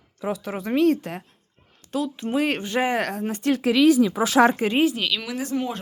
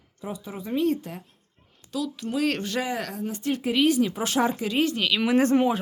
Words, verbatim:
Просто розумієте? Тут ми вже настільки різні, прошарки різні, і ми не зможемо